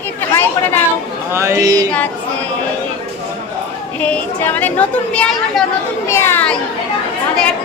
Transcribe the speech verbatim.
High করে দাও। ঠিক আছে, এই যে আমাদের নতুন বেয়াই হলো, নতুন বেয়াই আমাদের